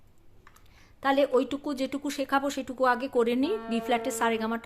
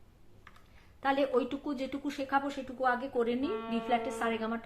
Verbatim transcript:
তাহলে ওইটুকু যেটুকু শেখাবো সেটুকু আগে করে নিই। বি ফ্ল্যাটের সারেগামাটা